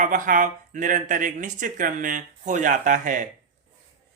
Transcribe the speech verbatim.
अभाव निरंतर एक निश्चित क्रम में हो जाता है।